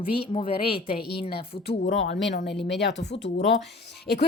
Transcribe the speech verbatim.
vi muoverete in futuro, almeno nell'immediato futuro, e